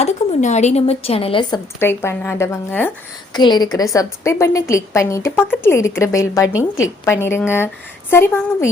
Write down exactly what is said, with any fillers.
அதுக்கு முன்னாடி நம்ம சேனலை சப்ஸ்கிரைப் பண்ணாதவங்க கீழே இருக்கிற சப்ஸ்கிரைப் பட்டனை கிளிக் பண்ணிவிட்டு பக்கத்தில் இருக்கிற பெல் பட்டனையும் கிளிக் பண்ணிடுங்க. சரி வாங்க